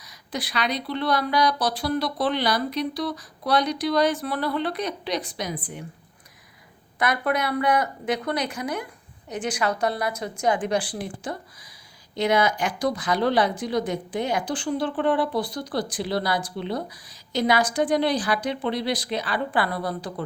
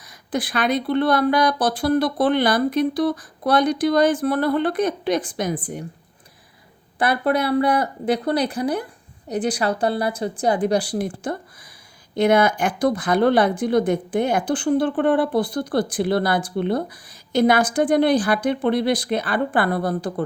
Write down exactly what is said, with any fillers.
তো শাড়িগুলো আমরা পছন্দ করলাম, কিন্তু কোয়ালিটি ওয়াইজ মনে হলো কি একটু এক্সপেন্সিভ। তারপরে আমরা দেখুন এখানে এই যে সাঁওতাল নাচ হচ্ছে, আদিবাসী নৃত্য, এরা এত ভালো লাগছিল দেখতে, এত সুন্দর করে ওরা প্রস্তুত করছিল নাচগুলো। এই নাচটা যেন এই হাটের পরিবেশকে আরও প্রাণবন্ত করে।